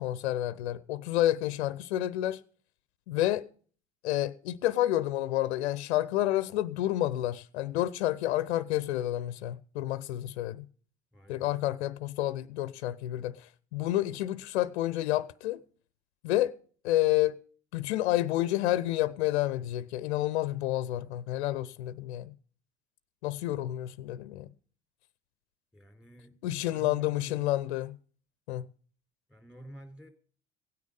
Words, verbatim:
konser verdiler. otuza yakın şarkı söylediler. Ve e, ilk defa gördüm onu bu arada. Yani şarkılar arasında durmadılar. Hani dört şarkıyı arka arkaya söyledi adam mesela. Durmaksızın söyledi. Vay Direkt be. arka arkaya postaladı dört şarkıyı birden. Bunu iki buçuk saat boyunca yaptı. Ve e, bütün ay boyunca her gün yapmaya devam edecek ya. İnanılmaz bir boğaz var kanka. Helal olsun dedim yani. Nasıl yorulmuyorsun dedim yani. Yani ben Işınlandı, ışınlandı. Hı. ben normalde